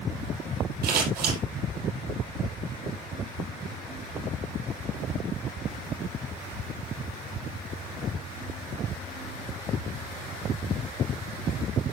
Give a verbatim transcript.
(no speech)